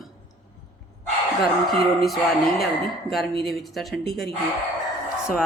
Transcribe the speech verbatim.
ਗਰਮ ਖੀਰ ਉਨੀ ਸਵਾਦ ਨਹੀਂ ਲੱਗਦੀ। ਗਰਮੀ ਦੇ ਵਿੱਚ ਤਾਂ ਠੰਡੀ ਕਰੀ ਹੋਈ ਸਵਾਦ